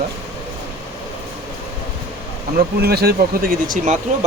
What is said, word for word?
আমরা পূর্ণিমা শাড়ির পক্ষ থেকে দিচ্ছি মাত্র